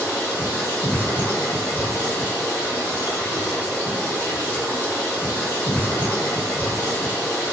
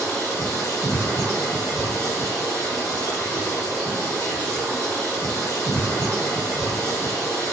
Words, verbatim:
(no speech)